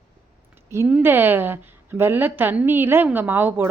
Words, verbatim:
இந்த வெள்ளை தண்ணியில் இவங்க மாவு போட